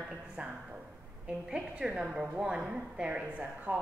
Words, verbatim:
Example. In picture number one, there is a car